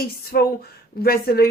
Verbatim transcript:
peaceful resolution